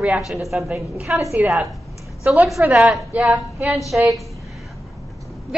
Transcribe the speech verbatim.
reaction to something. You can kind of see that. So look for that. Yeah, handshakes.